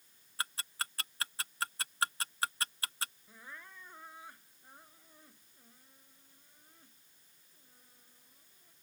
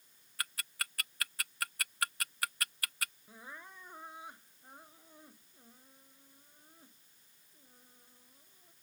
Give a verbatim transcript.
(no speech)